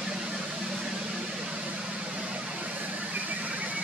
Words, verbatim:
(no speech)